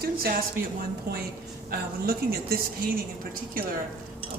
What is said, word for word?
Students asked me at one point, uh, when looking at this painting in particular,